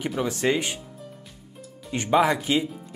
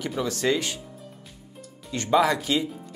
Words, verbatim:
aqui para vocês. Esbarra aqui